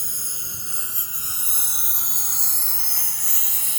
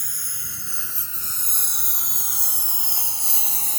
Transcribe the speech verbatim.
(no speech)